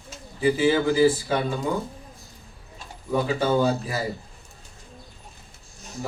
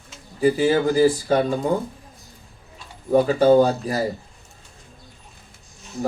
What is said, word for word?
ద్వితీయోపదేశ కాండము ఒకటవ అధ్యాయం.